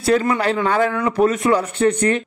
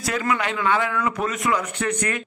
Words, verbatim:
chairman అయిన నారాయణను పోలీసులు arrest చేసి